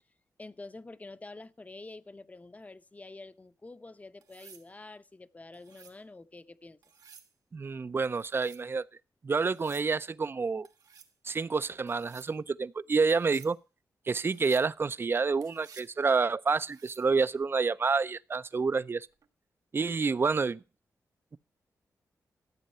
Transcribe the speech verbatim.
Entonces, ¿por qué no te hablas con ella y pues le preguntas a ver si hay algún cupo, si ella te puede ayudar, si te puede dar alguna mano o qué, qué piensas? Mm, bueno, o sea, imagínate, yo hablé con ella hace como cinco semanas, hace mucho tiempo, y ella me dijo que sí, que ya las conseguía de una, que eso era fácil, que solo debía hacer una llamada y estaban seguras y eso. Y bueno,